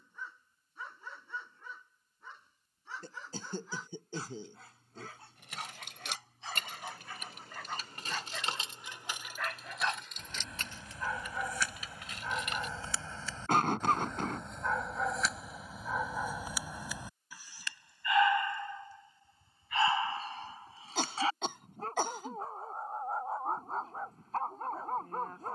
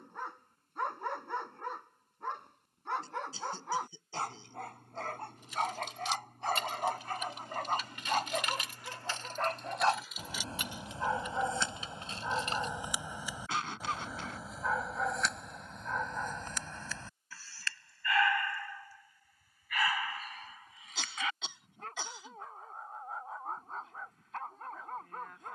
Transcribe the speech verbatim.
(no speech)